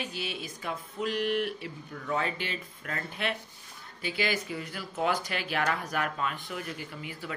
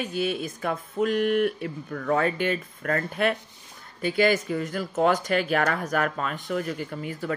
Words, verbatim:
ये इसका full embroidered front है, ठीक है। इसकी ओरिजिनल कॉस्ट है ग्यारह हज़ार पाँच सौ, जो कि कमीज